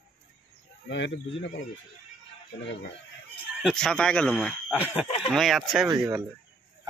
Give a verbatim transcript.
নহয়, সেইটো বুজি নাপালোঁ কৈছোঁ কেনেকৈ ভৰাই চাহ পাই গ'লোঁ মই মই ইয়াত চাই বুজি পালোঁ।